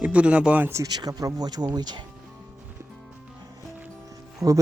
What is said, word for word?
І буду на балансівчика пробувати ловити.